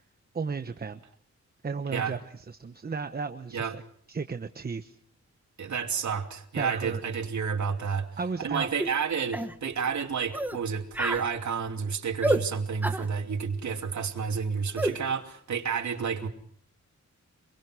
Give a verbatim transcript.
Only in Japan, and only yeah. on Japanese systems. And that that was yeah. just a kick in the teeth. That sucked. Yeah, that I did. Hurt. I did hear about that. I was and like they added, they added like what was it, player icons or stickers or something for that you could get for customizing your Switch account. They added like